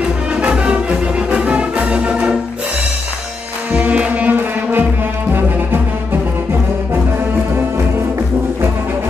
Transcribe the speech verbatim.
(no speech)